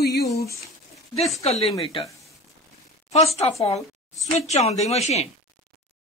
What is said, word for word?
to use this collimator. First of all, switch on the machine.